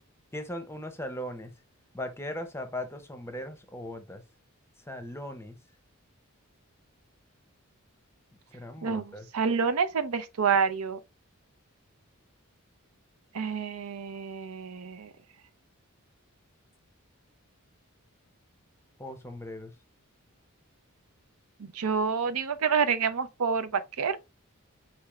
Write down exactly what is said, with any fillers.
¿Qué son unos salones? Vaqueros, zapatos, sombreros o botas. Salones. ¿Serán No, botas? salones en vestuario. Eh, O sombreros. yo digo que nos arriesguemos por vaquero.